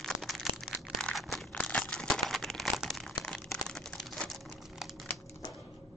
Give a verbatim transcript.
(no speech)